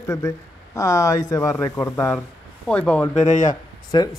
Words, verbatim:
Pepe. Ay, se va a recordar. Hoy va a volver ella. Se,